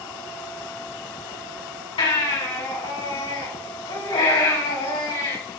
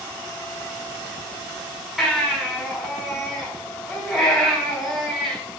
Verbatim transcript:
(no speech)